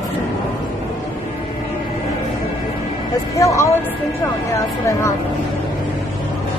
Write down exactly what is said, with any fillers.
There's pale olive skin tone. Yeah, that's what I have.